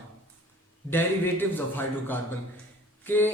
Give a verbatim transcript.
derivatives of hydrocarbon के